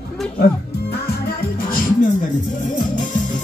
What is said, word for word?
추면 가겠다.